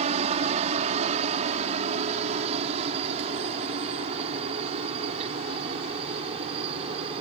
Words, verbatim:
(no speech)